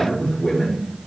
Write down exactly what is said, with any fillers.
with women,